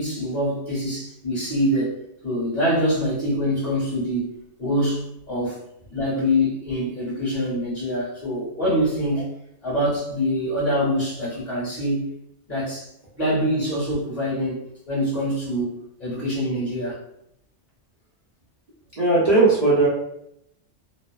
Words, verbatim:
we love thesis, we see there. So that's just my take when it comes to the roles of library in education in Nigeria. So what do you think about the other roles that you can see that library is also providing when it comes to education in Nigeria? Yeah, thanks for that.